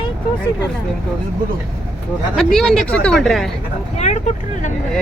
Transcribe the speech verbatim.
ಮತ್ತೆ ನೀವೊಂದು ಎಕ್ಸ್ಟ್ರಾ ತಗೊಂಡ್ರೆ ಎರಡು ಕೊಟ್ರು ನಮ್ಗೆ